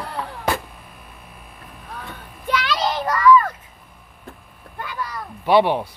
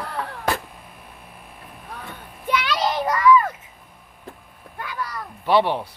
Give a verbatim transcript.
Daddy, look! Bubbles! Bubbles.